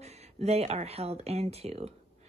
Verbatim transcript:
they are held into.